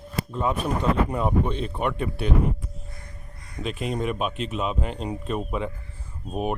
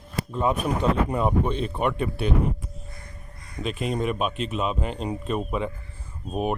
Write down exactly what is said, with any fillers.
गुलाब से मुताल्लिक मैं आपको एक और टिप दे दूँ। देखें ये मेरे बाकी गुलाब हैं, इनके ऊपर वो